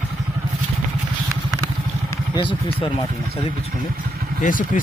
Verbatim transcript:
యేసుక్రీస్తు వారి మాటలను చదివించుకోండి. యేసుక్రీస్తు